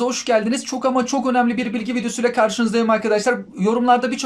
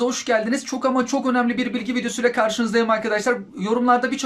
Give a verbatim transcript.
Hoş geldiniz. Çok ama çok önemli bir bilgi videosuyla karşınızdayım arkadaşlar. Yorumlarda birçok